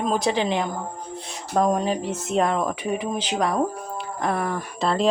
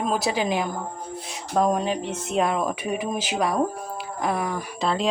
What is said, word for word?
မှုချက်တဲ့နေရာမှာဘာဝင်တဲ့ပစ္စည်းကတော့အထွေအထူးမရှိပါဘူးအာဒါလေး